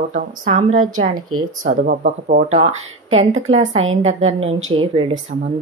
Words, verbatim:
సామ్రాజ్యానికి చదువు అవ్వకపోవటం, tenth class అయిన దగ్గర నుంచి వీళ్ళు సంబంధం